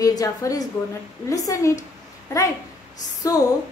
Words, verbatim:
Mir Jafar is gonna listen it, right? So